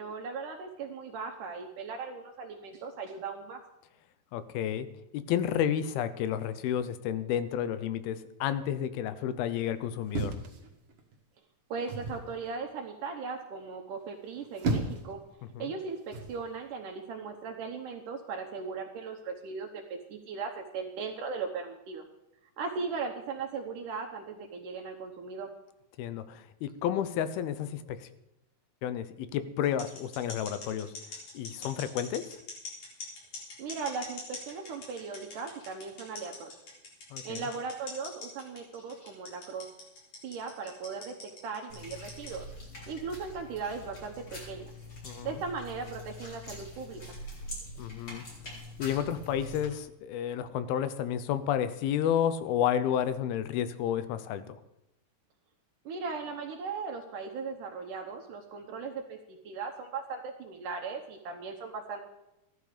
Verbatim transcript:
No, la verdad es que es muy baja y pelar algunos alimentos ayuda aún más. Ok. ¿Y quién revisa que los residuos estén dentro de los límites antes de que la fruta llegue al consumidor? Pues las autoridades sanitarias, como COFEPRIS en México, Ujú. ellos inspeccionan y analizan muestras de alimentos para asegurar que los residuos de pesticidas estén dentro de lo permitido. Así garantizan la seguridad antes de que lleguen al consumidor. Entiendo. ¿Y cómo se hacen esas inspecciones? ¿Y qué pruebas usan en los laboratorios? ¿Y son frecuentes? Mira, las inspecciones son periódicas y también son aleatorias. En Ok. laboratorios usan métodos como la acroscopía para poder detectar y medir residuos, incluso en cantidades bastante pequeñas. De esta Ujú, manera protegen la salud pública. ujú. ¿Y en otros países eh, los controles también son parecidos o hay lugares donde el riesgo es más alto? Mira, en la mayoría de los países desarrollados, los controles de pesticidas son bastante similares y también son bastante